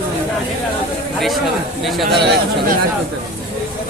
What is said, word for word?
বিশ হাজার